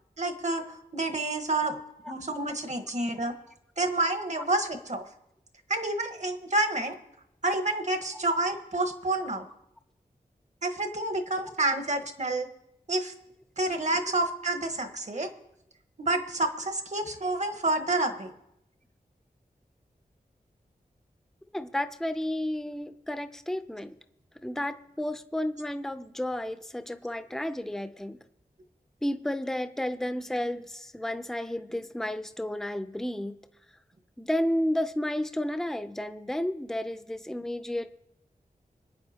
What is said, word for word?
Like uh, their days are so much rigid, their mind never switch off. And even enjoyment or even gets joy postponed now. Everything becomes transactional. If they relax after they succeed, but success keeps moving further away. Yes, that's very correct statement. That postponement of joy is such a quiet tragedy, I think. People that tell themselves, once I hit this milestone, I'll breathe. Then the milestone arrives, and then there is this immediate